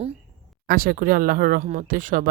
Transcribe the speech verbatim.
আশা করি আল্লাহর রহমতে সবাই